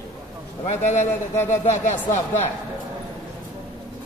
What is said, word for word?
Давай, да, да, да, да, да, да, да, Слав, да.